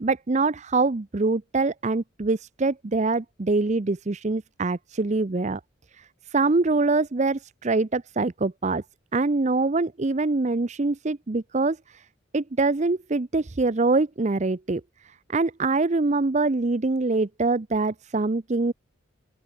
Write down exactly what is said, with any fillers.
but not how brutal and twisted their daily decisions actually were. Some rulers were straight up psychopaths, and no one even mentions it because it doesn't fit the heroic narrative. And I remember reading later that some kings